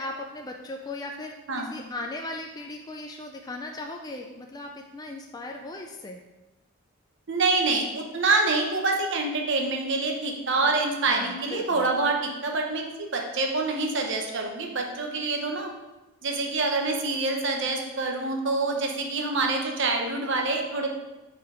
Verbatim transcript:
आप अपने बच्चों को या फिर किसी हाँ। आने वाली पीढ़ी को ये शो दिखाना चाहोगे? मतलब आप इतना इंस्पायर हो इससे? नहीं, नहीं, उतना नहीं, वो बस एक एंटरटेनमेंट के लिए ठीक था और अच्छा, इंस्पायरिंग के लिए थोड़ा बहुत ठीक था, बट मैं किसी बच्चे को नहीं सजेस्ट करूँगी। बच्चों के लिए तो ना, जैसे कि अगर मैं सीरियल सजेस्ट करूँ तो जैसे कि हमारे जो चाइल्डहुड वाले थोड़े